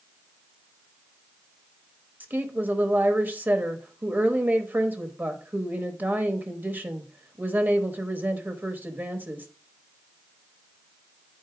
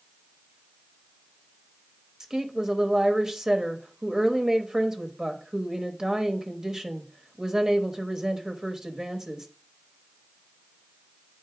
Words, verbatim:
Skeet was a little Irish setter who early made friends with Buck, who, in a dying condition, was unable to resent her first advances.